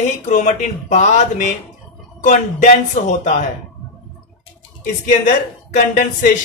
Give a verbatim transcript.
ही chromatin बाद में condense होता है, इसके अंदर कंडेंसेशन